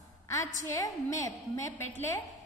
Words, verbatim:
आ छे map. Map एटले